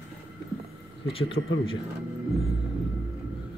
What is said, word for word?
Se c'è troppa luce.